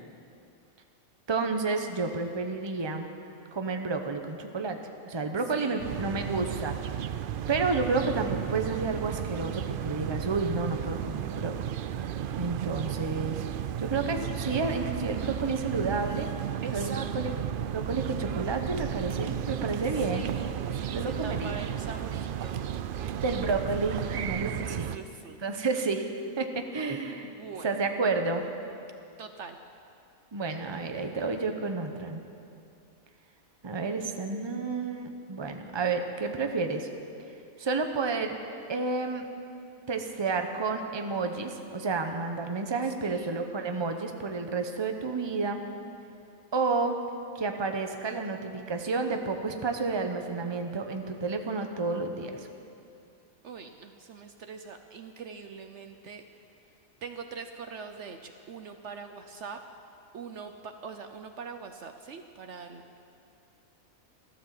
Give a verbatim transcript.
Entonces yo preferiría comer brócoli con chocolate. O sea, el brócoli me, no me gusta, pero yo creo que tampoco puede ser algo asqueroso que me digas, uy, no, no puedo comer brócoli. Entonces, yo creo que sí, inclusive el brócoli es saludable. Exacto. El brócoli con chocolate me parece, me parece bien. Yo lo comería. Del brócoli, sí. Entonces sí. ¿Estás de acuerdo? Total. Bueno, a ver, ahí te voy yo con otra. A ver, esta no. Bueno, a ver, ¿qué prefieres? Solo poder eh, testear con emojis, o sea, mandar mensajes, pero solo con emojis por el resto de tu vida, o que aparezca la notificación de poco espacio de almacenamiento en tu teléfono todos los días. Uy, no, eso me estresa increíblemente. Tengo tres correos, de hecho, uno para WhatsApp, uno, pa, o sea, uno para WhatsApp, ¿sí? Para el,